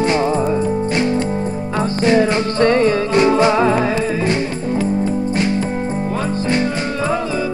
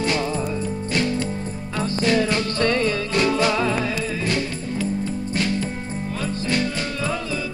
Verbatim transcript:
heart. I said I'm saying goodbye.